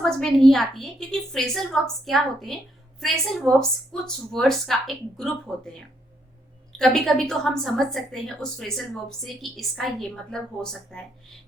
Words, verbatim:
समझ में नहीं आती है, क्योंकि फ्रेजल वर्ब्स क्या होते हैं? फ्रेजल वर्ब्स कुछ वर्ड्स का एक ग्रुप होते हैं। कभी कभी तो हम समझ सकते हैं उस फ्रेजल वर्ब से कि इसका ये मतलब हो सकता है,